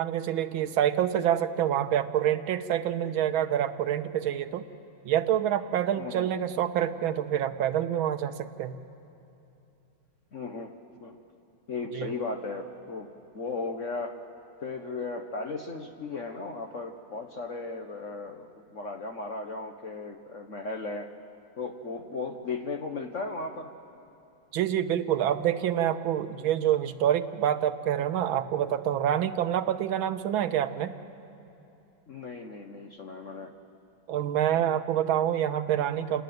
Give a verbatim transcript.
मान के चलिए कि साइकिल से जा सकते हैं, वहाँ पे आपको रेंटेड साइकिल मिल जाएगा अगर आपको रेंट पे चाहिए तो, या तो अगर आप पैदल चलने का शौक रखते हैं तो फिर आप पैदल भी वहाँ जा सकते हैं। ये सही बात है। तो वो हो गया, फिर पैलेसेस भी है ना वहाँ पर, बहुत सारे राजा महाराजाओं के महल है, तो वो वो देखने को मिलता है वहाँ पर। जी जी बिल्कुल। अब देखिए मैं आपको ये जो हिस्टोरिक बात आप कह रहे हो ना, आपको बताता हूँ। रानी कमलापति का नाम सुना है क्या आपने? नहीं नहीं नहीं सुना है मैंने। और मैं आपको बताऊँ, यहाँ पे रानी कम